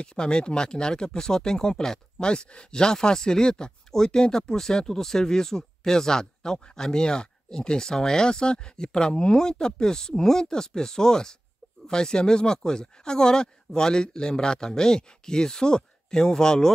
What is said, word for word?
equipamento, maquinário que a pessoa tem completo. Mas já facilita oitenta por cento do serviço pesado. Então, a minha intenção é essa, e para muita, muitas pessoas vai ser a mesma coisa. Agora, vale lembrar também que isso tem um valor